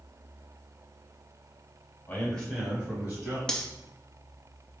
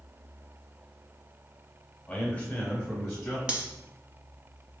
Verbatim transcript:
I understand from this gentleman